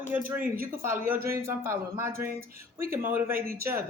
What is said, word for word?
your dreams. You can follow your dreams. I'm following my dreams. We can motivate each other.